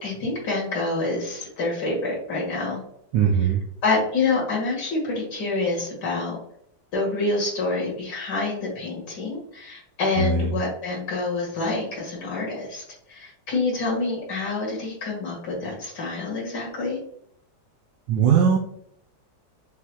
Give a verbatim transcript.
I think Van Gogh is their favorite right now. Mhm. But, you know, I'm actually pretty curious about the real story behind the painting and Right. what Van Gogh was like as an artist. Can you tell me how did he come up with that style exactly? Well